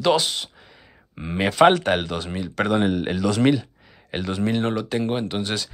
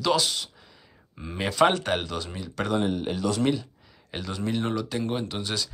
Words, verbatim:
dos. Me falta el dos mil, perdón, el, el dos mil. El dos mil no lo tengo, entonces